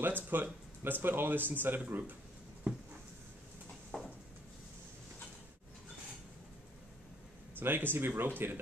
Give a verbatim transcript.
Let's put, let's put all this inside of a group. So now you can see we've rotated that.